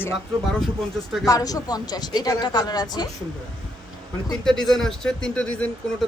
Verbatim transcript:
মাত্র বারোশো পঞ্চাশ টাকা বারোশো পঞ্চাশ। এটা একটা কালার আছে সুন্দর, মানে তিনটা ডিজাইন আসছে, তিনটা ডিজাইন কোনটা